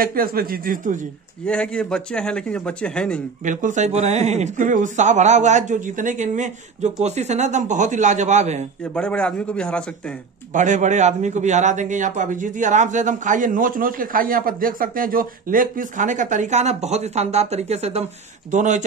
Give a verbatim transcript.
Experience में जीतू जी ये है कि ये बच्चे हैं लेकिन ये बच्चे हैं नहीं। बिल्कुल सही बोल रहे हैं, इनमें उत्साह भरा हुआ है, जो जीतने के इनमें जो कोशिश है ना एकदम बहुत ही लाजवाब है। ये बड़े बड़े आदमी को भी हरा सकते हैं, बड़े बड़े आदमी को भी हरा देंगे। यहाँ पर अभिजीत जी आराम से एकदम खाइए, नोच नोच के खाइए। यहाँ पर देख सकते हैं जो लेग पीस खाने का तरीका ना बहुत ही शानदार तरीके से एकदम दोनों